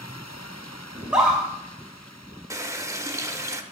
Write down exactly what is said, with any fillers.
(no speech)